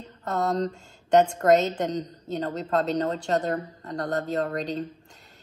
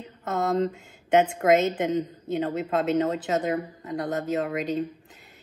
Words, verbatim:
um, that's great. Then, you know, we probably know each other and I love you already.